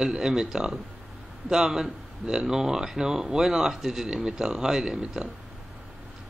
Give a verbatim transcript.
الإيميتر دائما، لأنه إحنا وين راح تجي الإيميتر؟ هاي الإيميتر